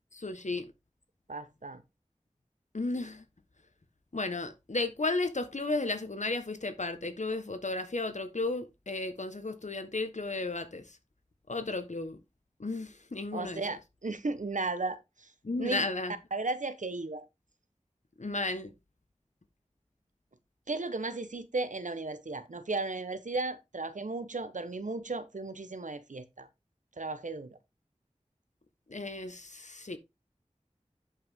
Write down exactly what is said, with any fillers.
Sushi. Pasta. Bueno, ¿de cuál de estos clubes de la secundaria fuiste parte? Club de fotografía, otro club, eh, consejo estudiantil, club de debates. Otro club. Ninguno. O sea, nada. Nada. Gracias que iba. Mal. ¿Qué es lo que más hiciste en la universidad? No fui a la universidad, trabajé mucho, dormí mucho, fui muchísimo de fiesta. Trabajé duro. Eh, sí.